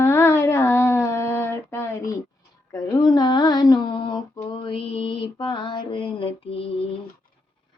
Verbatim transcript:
મારા તારી કરુણાનો કોઈ પાર નથી.